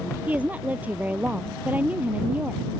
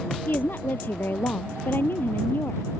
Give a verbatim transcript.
He has not lived here very long, but I knew him in New York.